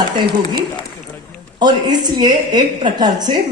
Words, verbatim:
होगी और इसलिए एक प्रकार से